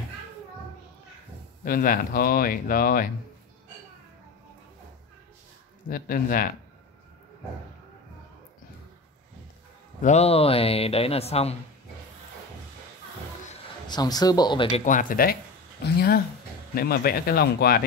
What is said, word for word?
Đơn giản thôi. Rồi, rất đơn giản. Rồi, đấy là xong. Xong sơ bộ về cái quạt rồi đấy nhá. Nếu mà vẽ cái lòng quạt ấy,